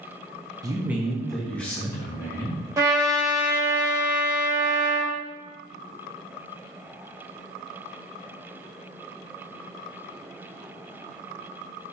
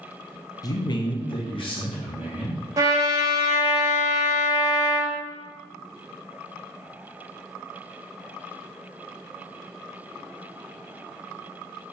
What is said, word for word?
Do you mean that you sent a man?